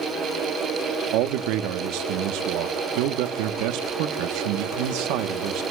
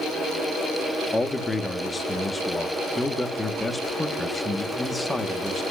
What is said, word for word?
All the great artists in this walk build up their best portraits from the inside of their